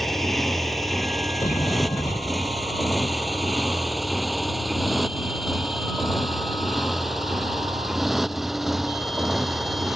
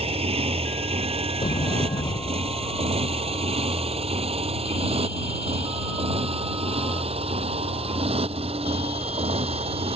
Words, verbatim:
(no speech)